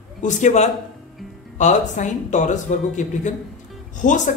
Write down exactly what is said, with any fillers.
उसके बाद अर्थ sign Taurus Virgo Capricorn हो सकता